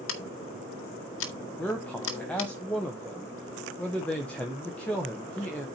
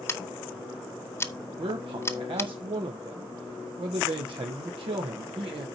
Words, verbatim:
Whereupon I asked one of them whether they intended to kill him. He